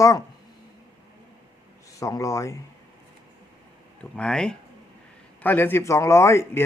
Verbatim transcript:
ต้องสองร้อยถูกไหมถ้าเหรียญสิบ สองร้อยเหรียญ